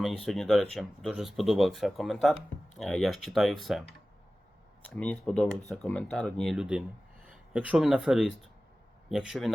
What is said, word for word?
Мені сьогодні, до речі, дуже сподобався коментар. Я ж читаю все. Мені сподобався коментар однієї людини. Якщо він аферист, якщо він